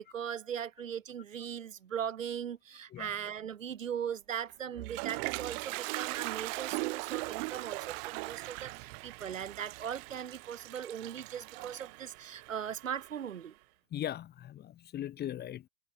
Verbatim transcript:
because they are creating reels, blogging, Yeah. and videos. That's the that has also become a major source of income also for most of the people, and that all can be possible only just because of this uh, smartphone only. Yeah, I'm absolutely right.